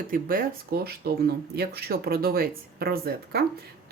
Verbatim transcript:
безкоштовно. Якщо продавець розетка,